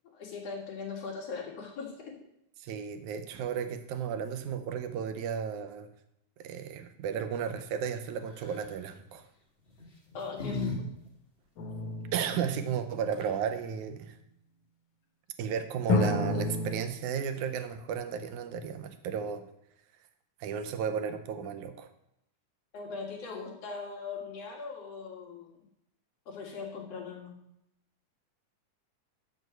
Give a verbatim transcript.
Y sí, también estoy viendo fotos, se ve rico. Sí, de hecho ahora que estamos hablando se me ocurre que podría eh, ver alguna receta y hacerla con chocolate blanco. Oh, qué rico. Así como para probar y, y ver como la, la experiencia de ello, creo que a lo mejor andaría, no andaría mal, pero ahí uno se puede poner un poco más loco. Eh, ¿Pero a ti te gusta hornear o, o prefieres comprar horno?